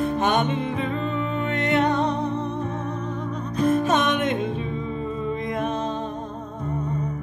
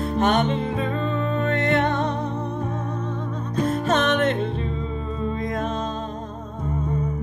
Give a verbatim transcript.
Hallelujah, hallelujah.